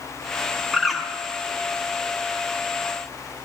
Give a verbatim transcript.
(no speech)